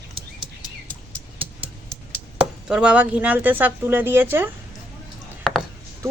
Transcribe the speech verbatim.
তোর বাবা ঘিনালতে শাক তুলে দিয়েছে।